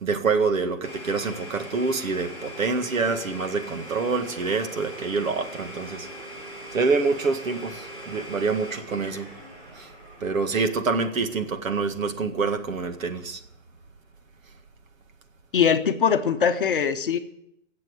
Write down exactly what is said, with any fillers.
de juego de lo que te quieras enfocar tú, si de potencias, si más de control, si de esto, de aquello, lo otro. Entonces, hay de muchos tipos, varía mucho con eso. Pero sí, es totalmente distinto. Acá no es, no es con cuerda como en el tenis. ¿Y el tipo de puntaje sí